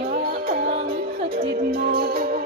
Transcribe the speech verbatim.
ơn hết dịp nào